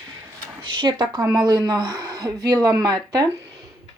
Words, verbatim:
Ще така малина Віламете.